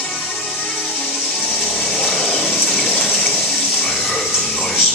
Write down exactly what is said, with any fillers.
I heard the noise.